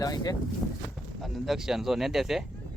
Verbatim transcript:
છે અને દક્ષિણ જો ને દે છે